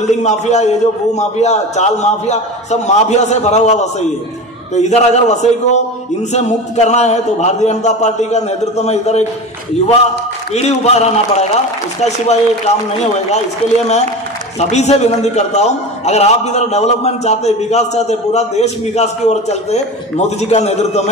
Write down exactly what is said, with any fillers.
Building mafia, ये जो भू माफिया, चाल माफिया, सब माफिया से भरा हुआ वसई है। तो इधर अगर वसई को इनसे मुक्त करना है तो भारतीय जनता पार्टी का नेतृत्व में इधर एक युवा पीढ़ी उभारना पड़ेगा, इसका सिवाय ये काम नहीं होएगा। इसके लिए मैं सभी से विनती करता हूं, अगर आप इधर डेवलपमेंट चाहते, विकास चाहते, पूरा देश विकास की ओर चलते मोदी जी का नेतृत्व में